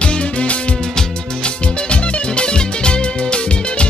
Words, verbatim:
(no speech)